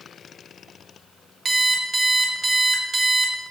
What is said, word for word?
(no speech)